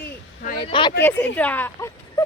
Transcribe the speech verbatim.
આ કે છે જો આ